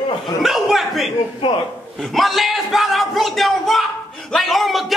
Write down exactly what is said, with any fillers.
No weapon! Oh, fuck. My last battle, I broke down rock like Armageddon.